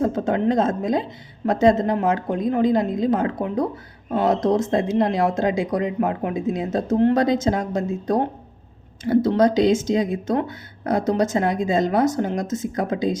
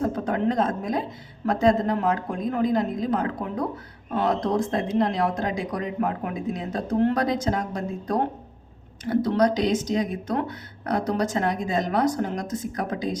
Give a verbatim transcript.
ಸ್ವಲ್ಪ ತಣ್ಣಗಾದಮೇಲೆ ಮತ್ತೆ ಅದನ್ನು ಮಾಡ್ಕೊಳ್ಳಿ. ನೋಡಿ ನಾನು ಇಲ್ಲಿ ಮಾಡಿಕೊಂಡು ತೋರಿಸ್ತಾ ಇದ್ದೀನಿ ನಾನು ಯಾವ ಥರ ಡೆಕೋರೇಟ್ ಮಾಡ್ಕೊಂಡಿದ್ದೀನಿ ಅಂತ. ತುಂಬಾ ಚೆನ್ನಾಗಿ ಬಂದಿತ್ತು, ತುಂಬ ಟೇಸ್ಟಿಯಾಗಿತ್ತು, ತುಂಬ ಚೆನ್ನಾಗಿದೆ ಅಲ್ವಾ. ಸೊ ನನಗಂತೂ ಸಿಕ್ಕಾಪಟ್ಟೆ ಇಷ್ಟ.